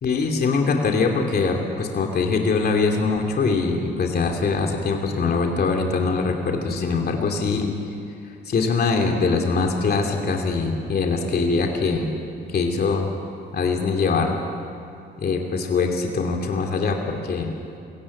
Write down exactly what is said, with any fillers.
Sí, sí me encantaría porque, pues como te dije, yo la vi hace mucho y pues ya hace, hace tiempos que no la he vuelto a ver, entonces no la recuerdo. Sin embargo, sí, sí es una de, de las más clásicas y, y de las que diría que, que hizo a Disney llevar eh, pues su éxito mucho más allá, porque